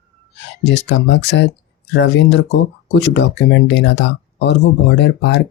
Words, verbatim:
जिसका मकसद रविंद्र को कुछ डॉक्यूमेंट देना था और वो बॉर्डर पार